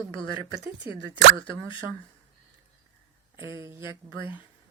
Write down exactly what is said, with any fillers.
Тут були репетиції до цього, тому що, якби,